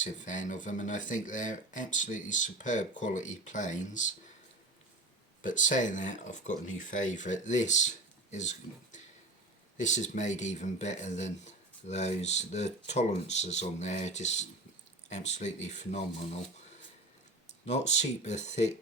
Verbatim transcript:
fan of them, and I think they're absolutely superb quality planes. But saying that, I've got a new favourite. This is this is made even better than those. The tolerances on there are just absolutely phenomenal. Not super thick